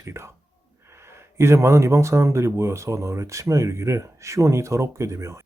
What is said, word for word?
되리라. 이제 많은 이방 사람들이 모여서 너를 치며 이르기를 시온이 더럽게 되며